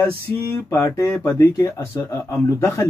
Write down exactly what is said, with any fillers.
सियासी पार्टी पदी के असर अमल दखल